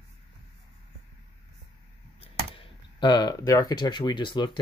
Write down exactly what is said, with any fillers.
Uh, the architecture we just looked at